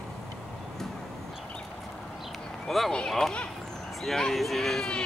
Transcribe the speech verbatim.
Well, that went well. See how easy it is when you